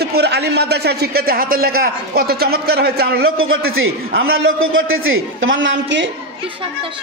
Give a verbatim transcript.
আলিম মাদ্রাসার শিক্ষার্থী হাতের লেখা কত চমৎকার হয়েছে আমরা লক্ষ্য করতেছি আমরা লক্ষ্য করতেছি তোমার নাম কি?